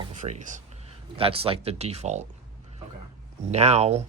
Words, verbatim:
freeze. That's like the default. Okay. Now